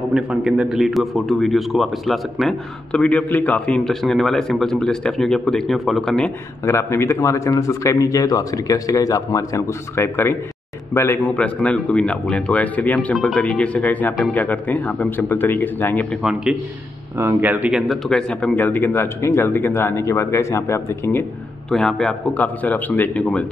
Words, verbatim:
अपने फ़ोन के अंदर डिलीट हुए फोटो वीडियोस को वापस ला सकते हैं। तो वीडियो आपके लिए काफ़ी इंटरेस्टिंग रहने वाला है। सिंपल सिंपल स्टेप्स जो कि आपको देखने और फॉलो करने हैं। अगर आपने अभी तक हमारा चैनल सब्सक्राइब नहीं किया है तो आपसे रिक्वेस्ट है गाइस आप हमारे चैनल को सब्सक्राइब करें, बेल आइकन को प्रेस करना बिल्कुल भी ना भूलें। तो गाइस चलिए हम सिंपल तरीके से गाइस यहाँ पे हम क्या करते हैं, यहाँ पे हम सिंपल तरीके से जाएंगे अपने फ़ोन की गैलरी के अंदर। तो गाइस यहाँ पे हम गैलरी के अंदर आ चुके हैं। गैलरी के अंदर आने के बाद गाइस यहाँ पे आप देखेंगे तो यहाँ पे आपको काफ़ी सारे ऑप्शन देखने को मिलते हैं।